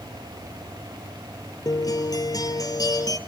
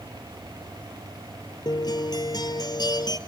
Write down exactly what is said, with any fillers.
(no speech)